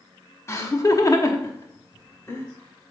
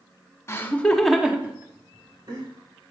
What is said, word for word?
(no speech)